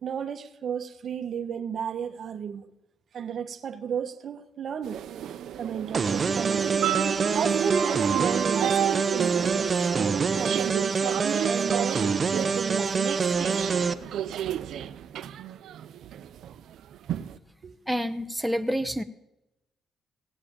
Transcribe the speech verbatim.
Knowledge flows freely when barriers are removed, and respect grows through learning from interactions and mistakes. As we become more elastic in communication, pressure will strongly encourage people to learn. Next stage, and celebration